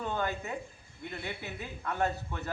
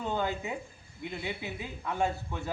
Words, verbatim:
అయితే వీళ్ళు లేపింది అల్లా